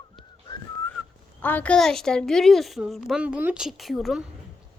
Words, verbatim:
Arkadaşlar görüyorsunuz, ben bunu çekiyorum.